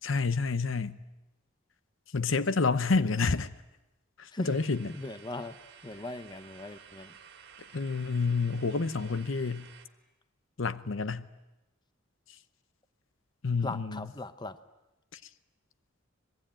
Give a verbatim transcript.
ใช่ใช่ใช่เหมือนเซฟก็จะร้องไห้เหมือนกันนะถ้าจะไม่ผิดเนี่ยเหมือนว่าเหมือนว่าอย่างนั้นเหมือนว่าอย่างนั้นเออเออโอ้โหก็เป็นสองคนที่หลักเหมือนกันนะอืมอืมหลักครับหลักหลัก